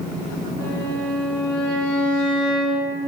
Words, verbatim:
(no speech)